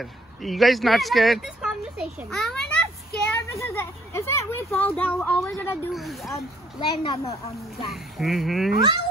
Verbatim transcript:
You guys not yeah, scared? This conversation. Uh, we're not scared because if it, we fall down, all we're gonna do is um, land on the um, grass. Mm-hmm. Oh.